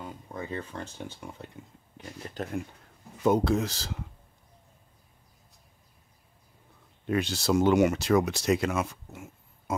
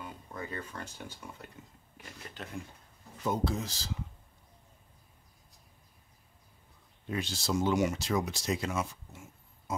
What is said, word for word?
Um, right here, for instance, I don't know if I can, can get that in focus. There's just some little more material, but it's taken off